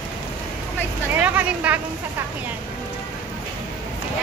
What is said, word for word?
Meron kaming bagong sasakyan.